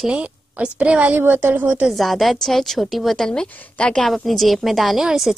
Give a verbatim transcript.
लें। स्प्रे वाली बोतल हो तो ज़्यादा अच्छा है छोटी बोतल में, ताकि आप अपनी जेब में डालें और इसे